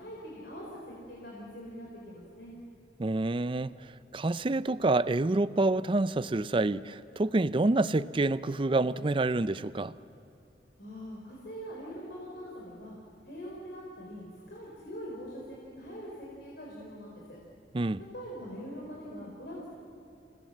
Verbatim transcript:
天気に合わせた設定が必要になってきますね。うーん。火星とかエウロパを探査する際、特にどんな設計の工夫が求められるんでしょうか？ああ、火星やエウロパの探査では低温であったり使い強い放射線に耐える設計が重要なんです。例うん。えばエウロパではプラズマ